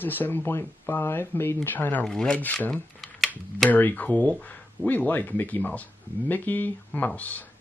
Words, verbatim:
a seven point five Made in China red stem. Very cool. We like Mickey Mouse. Mickey Mouse.